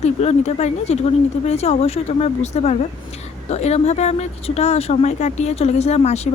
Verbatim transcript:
ক্লিপগুলো নিতে পারিনি, যেটুকুনি নিতে পেরেছি অবশ্যই তোমরা বুঝতে পারবে। তো এরমভাবে আমি কিছুটা সময় কাটিয়ে চলে গেছিলাম মাসি